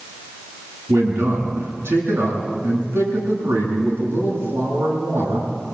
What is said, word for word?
When done, take it out and thicken the gravy with a little flour and water.